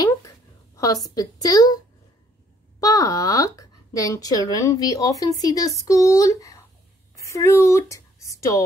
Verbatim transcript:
hospital, park. Then children, we often see the school, fruit stall.